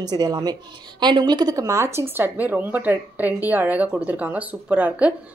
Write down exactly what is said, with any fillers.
இது எல்லாமே. அண்ட் உங்களுக்கு இதுக்கு மேட்சிங் ஸ்டட்மே ரொம்ப ட்ரெண்டியாக அழகாக கொடுத்துருக்காங்க. சூப்பராக இருக்குது.